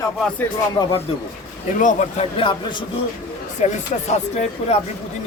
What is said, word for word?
Offer আছে, এগুলো আমরা অফার দেবো। এগুলো অফার থাকবে, আপনি শুধু চ্যানেলটা সাবস্ক্রাইব করে আপনি প্রতিদিন